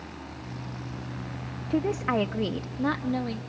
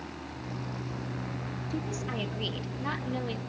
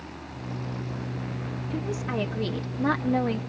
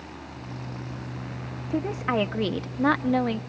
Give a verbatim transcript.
To this I agreed, not knowing